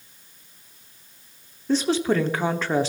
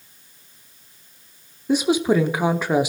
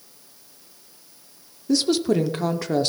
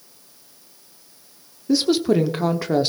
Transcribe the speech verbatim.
This was put in contrast